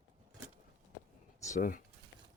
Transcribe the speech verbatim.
Це